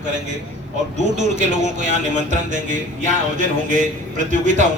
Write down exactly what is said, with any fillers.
करेंगे और दूर दूर के लोगों को यहाँ निमंत्रण देंगे, यहाँ आयोजन होंगे, प्रतियोगिता होंगे।